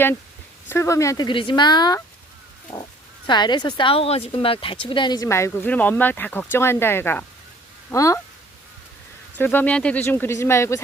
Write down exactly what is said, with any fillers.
솔범이한테 그러지 마. 어, 저 아래에서 싸워가지고 막 다치고 다니지 말고. 그럼 엄마가 다 걱정한다 애가. 어? 솔범이한테도 좀 그러지 말고